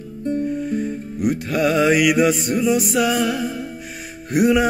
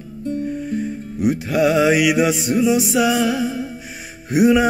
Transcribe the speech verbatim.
歌い出すのさ船